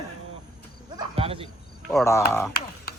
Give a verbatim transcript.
ഓടാ